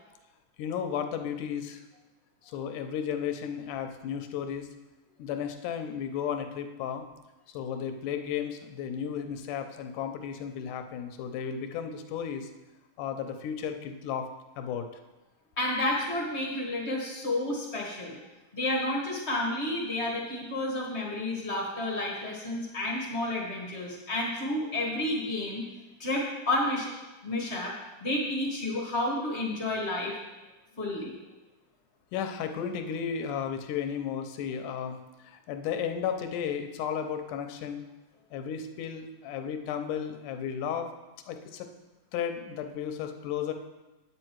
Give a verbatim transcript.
You know what the beauty is? So every generation adds new stories. The next time we go on a trip, uh, so they play games, the new mishaps and competitions will happen. So they will become the stories uh, that the future kid laughed about. And that's what makes relatives so special. They are not just family, they are the keepers of memories, laughter, life lessons, and small adventures. And through every game, trip, or mish- mishap, they teach you how to enjoy life fully. Yeah, I couldn't agree uh, with you anymore. See, uh, at the end of the day, it's all about connection. Every spill, every tumble, every laugh, like it's a thread that weaves us closer